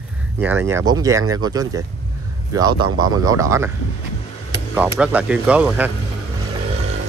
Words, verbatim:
Nhà này nhà bốn gian nha cô chú anh chị. Gỗ toàn bộ mà gỗ đỏ nè. Cột rất là kiên cố rồi ha.